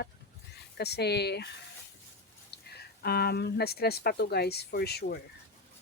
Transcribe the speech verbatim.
Kasi um, na-stress pa to guys for sure.